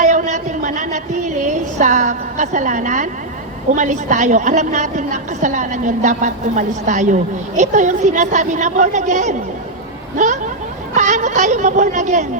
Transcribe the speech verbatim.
Ayaw nating mananatili sa kasalanan, umalis tayo. Alam natin na kasalanan yun, dapat umalis tayo. Ito yung sinasabi na born again. No? Paano tayo ma-born again?